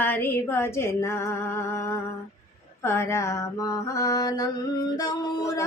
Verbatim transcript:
హరి భజన పరమానందమురా